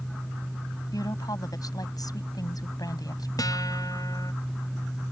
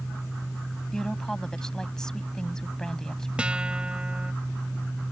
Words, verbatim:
Fyodor Pavlovich liked sweet things with brandy extra.